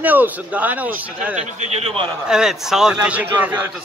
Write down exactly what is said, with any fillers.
Ne olsun, daha ne olsun. Evet. Temiz de geliyor bu arada. Evet, sağ ol, teşekkür ederim.